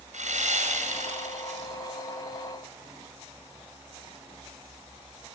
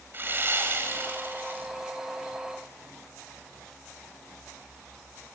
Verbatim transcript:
(no speech)